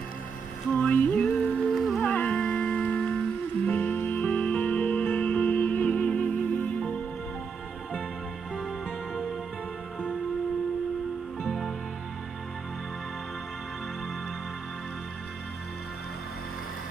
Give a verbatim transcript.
for you and me.